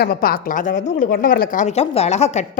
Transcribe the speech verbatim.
நம்ம பார்க்கலாம். அதை வந்து உங்களுக்கு ஒன்றை வரல காமிக்காமல் அழகாக கட்